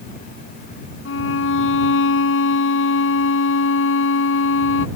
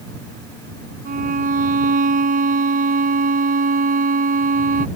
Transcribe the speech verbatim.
(no speech)